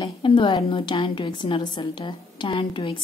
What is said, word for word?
എന്തുവായിരുന്നു tan to എക്സിന്റെ result? tan to X